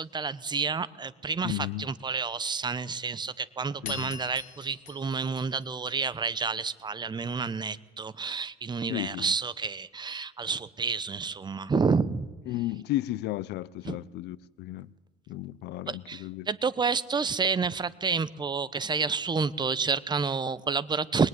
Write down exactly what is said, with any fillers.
La zia, eh, prima fatti un po' le ossa, nel senso che quando poi manderai il curriculum ai Mondadori avrai già alle spalle almeno un annetto in Universo che ha il suo peso, insomma. Mm, sì, sì, sì, no, certo, certo, giusto. Poi, detto questo, se nel frattempo che sei assunto cercano collaboratori